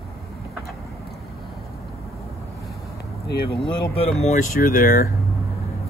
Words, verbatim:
You have a little bit of moisture there.